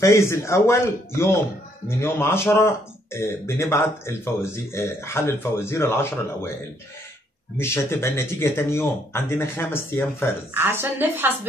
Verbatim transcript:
الفايز الاول يوم من يوم عشرة بنبعت الفوازير، حل الفوازير العشرة الاوائل. مش هتبقى النتيجه تاني يوم، عندنا خمس ايام فرز عشان نفحص